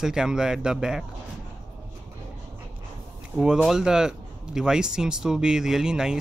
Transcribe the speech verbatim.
camera at the back. Overall, the device seems to be really nice.